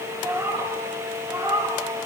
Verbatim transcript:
(no speech)